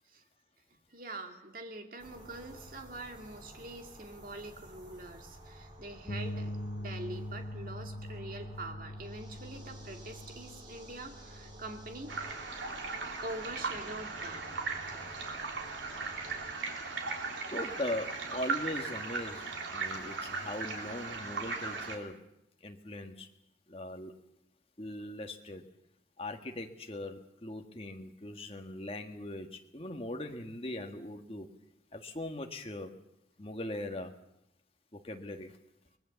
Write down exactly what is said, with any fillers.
Yeah, the later Mughals were mostly symbolic rulers. They held Delhi but lost real power. Eventually, the British East India Company overshadowed them. What uh, always amazed me is how long Mughal culture influenced uh, lasted. Architecture, clothing, cuisine, language, even modern Hindi and Urdu have so much uh, Mughal era vocabulary.